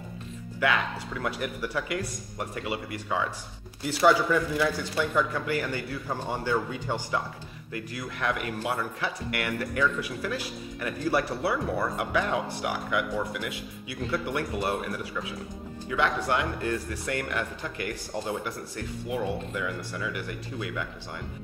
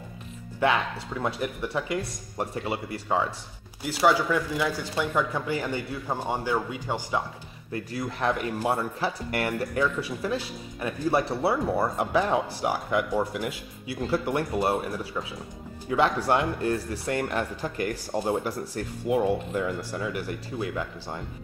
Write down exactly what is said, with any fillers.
That is pretty much it for the tuck case. Let's take a look at these cards. These cards are printed from the United States Playing Card Company, and they do come on their retail stock. They do have a modern cut and air cushion finish, and if you'd like to learn more about stock cut or finish, you can click the link below in the description. Your back design is the same as the tuck case, although it doesn't say floral there in the center. It is a two-way back design.